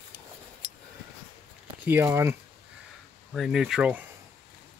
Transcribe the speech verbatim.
Key on, we're in neutral.